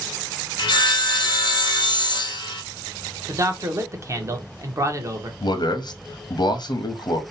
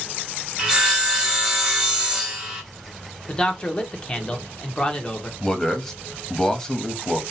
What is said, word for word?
The doctor lit the candle and brought it over. Modest, Boston and Quote.